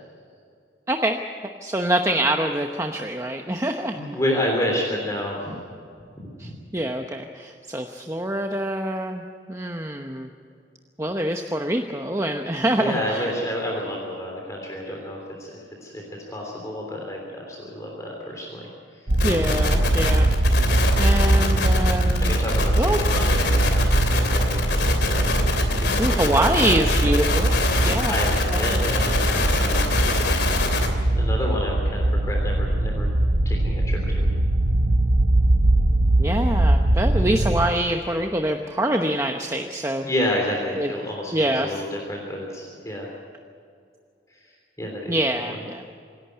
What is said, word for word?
Okay. So nothing out of the country, right? Wi I wish, but no. Yeah, okay. So Florida, hmm. Well, there is Puerto Rico and Yeah, I wish. I I would love to live out of the country. I don't know if it's if it's if it's possible, but I would absolutely love that personally. yeah, yeah. And We um, can talk about well, something fun later. ooh, Hawaii is beautiful. Yeah, I have been, definitely. yeah. Another one I would kind of regret never never taking a trip to. Yeah, but at least Hawaii and Puerto Rico, they're part of the United States. So Yeah, exactly. It it feel almost feels a yeah, little different, but it's yeah. Yeah, that'd be a fun yeah, one. yeah.